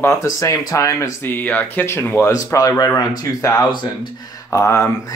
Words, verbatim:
about the same time as the uh, kitchen was, probably right around two thousand. Um,